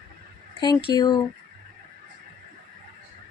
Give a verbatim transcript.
Thank you.